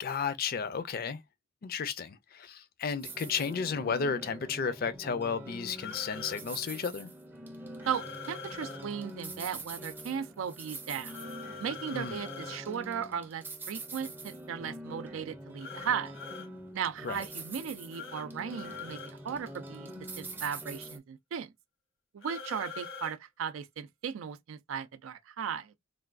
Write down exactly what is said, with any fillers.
Gotcha. Okay. Interesting. And could changes in weather or temperature affect how well bees can send signals to each other? So, temperature swings and bad weather can slow bees down, making their Hmm. dances shorter or less frequent since they're less motivated to leave the hive. Now, high Right. humidity or rain can make it harder for bees to sense vibrations and scents, which are a big part of how they send signals inside the dark hive.